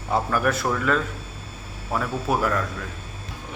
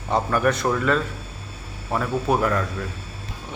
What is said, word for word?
আপনাদের শরীরের অনেক উপকার আসবে।